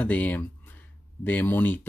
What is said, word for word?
de, de monitor